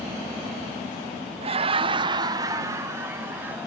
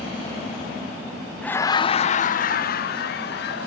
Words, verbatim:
(no speech)